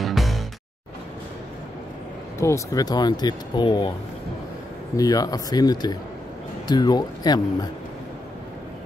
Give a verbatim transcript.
Då ska vi ta en titt på nya Affinity Duo M.